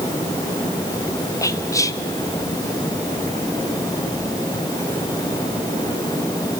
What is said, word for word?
H.